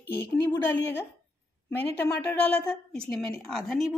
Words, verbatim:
एक नींबू डालिएगा। मैंने टमाटर डाला था इसलिए मैंने आधा नींबू